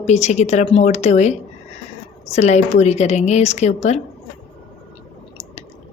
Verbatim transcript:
पीछे की तरफ मोड़ते हुए सिलाई पूरी करेंगे इसके ऊपर।